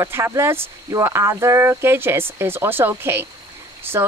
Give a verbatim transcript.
tablets, your other gadgets is also okay. So